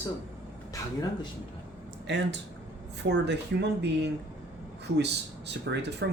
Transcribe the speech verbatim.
당연한 것입니다. And for the human being who is separated from